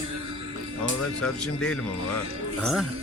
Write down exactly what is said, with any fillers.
Ama ben sarışın değilim ama ha. Ha?